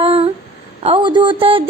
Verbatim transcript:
Avadhoot